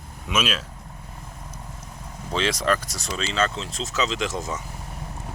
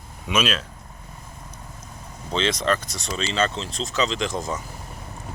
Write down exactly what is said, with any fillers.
No nie, bo jest akcesoryjna końcówka wydechowa.